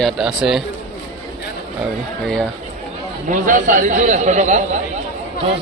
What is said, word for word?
ইয়াত আছে আৰু এয়া মোজা চাৰিযোৰ এশ টকা।